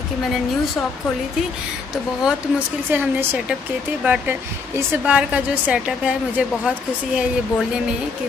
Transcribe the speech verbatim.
कि मैंने new shop खोली थी तो बहुत मुश्किल से हमने सेटअप की थी, बट इस बार का जो सेटअप है मुझे बहुत खुशी है ये बोलने में कि